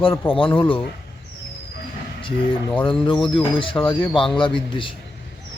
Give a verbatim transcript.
এবার প্রমাণ হলো যে নরেন্দ্র মোদী অমিত শাহ যে বাংলা বিদ্বেষী।